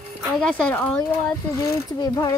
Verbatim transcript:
Like I said, all you have to do to be a part of